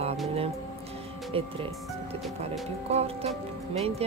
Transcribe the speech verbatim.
e tre, potete fare più corta, più media.